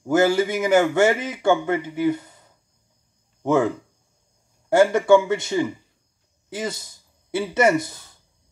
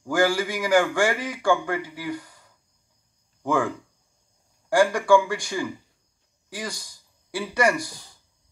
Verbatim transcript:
We are living in a very competitive world, and the competition is intense.